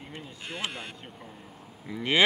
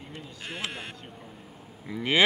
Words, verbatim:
因为你修完咱就可以。你。